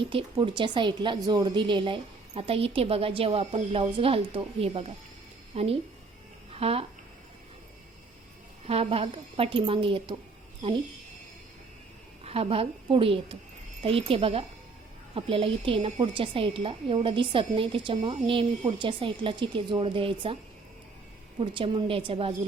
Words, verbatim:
इथे पुढच्या साईडला जोड दिलेला आहे. आता इथे बघा जेव्हा आपण ब्लाऊज घालतो हे बघा आणि हा हा भाग पाठीमागे येतो आणि हा भाग पुढे येतो. तर इथे बघा आपल्याला इथे ना पुढच्या साईडला एवढं दिसत नाही, त्याच्यामुळं नेहमी पुढच्या साईडलाच इथे जोड द्यायचा पुढच्या मुंड्याच्या बाजूला.